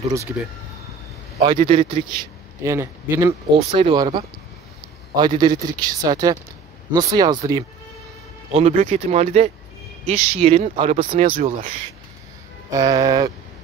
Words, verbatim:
Duruz gibi. I D elektrik, yani benim olsaydı o araba I D elektrik saate nasıl yazdırayım? Onu büyük ihtimalle de iş yerinin arabasına yazıyorlar. Ee,